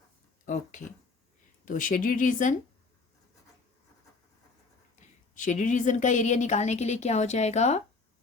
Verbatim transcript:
okay, तो scheduled reason, scheduled reason का area निकालने के लिए क्या हो जाएगा,